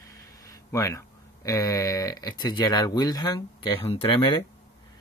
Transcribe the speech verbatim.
Bueno, eh, este es Gerald Windham, que es un Tremere.